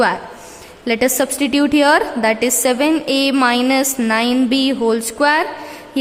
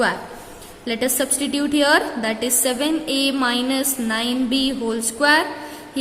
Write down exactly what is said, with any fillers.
square. Let us substitute here, that is seven a minus nine b whole square.